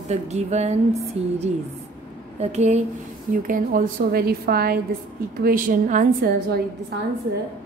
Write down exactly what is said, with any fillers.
the given series. Okay, you can also verify this equation answer sorry this answer